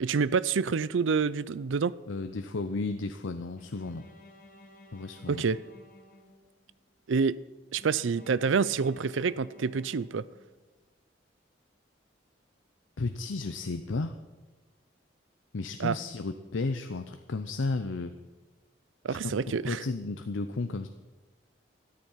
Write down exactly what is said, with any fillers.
Et tu mets pas de sucre du tout de, du, dedans? Euh, des fois oui, des fois non, souvent non. En vrai, souvent Ok. non. Et je sais pas si t'a- t'avais un sirop préféré quand t'étais petit ou pas? Petit, je sais pas. Mais je pense Ah. sirop de pêche ou un truc comme ça. euh, Je sais Après, pas c'est vrai que pourquoi, tu sais, un truc de con comme ça.